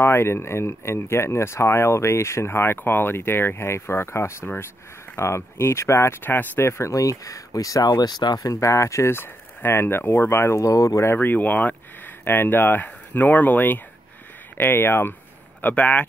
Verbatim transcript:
And, and, and getting this high elevation, high quality dairy hay for our customers. Um, each batch tests differently. We sell this stuff in batches and or by the load, whatever you want. And uh, normally a, um, a batch